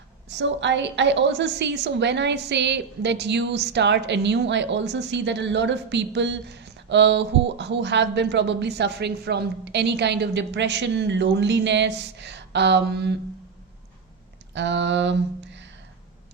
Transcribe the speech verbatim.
So I, I also see, so when I say that you start anew, I also see that a lot of people uh, who who have been probably suffering from any kind of depression, loneliness, um, um,